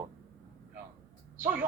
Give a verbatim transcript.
So you